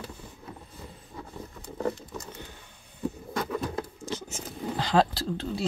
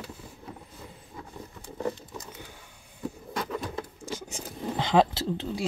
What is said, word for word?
It's hard to do this.